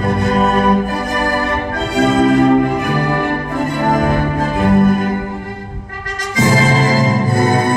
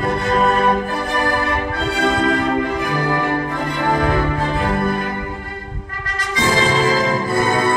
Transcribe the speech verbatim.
(no speech)